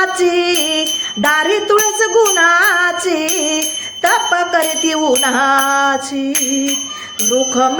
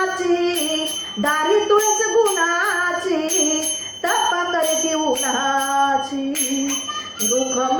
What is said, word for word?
दारी तुळस गुणाची तप करती उन्हाची रुख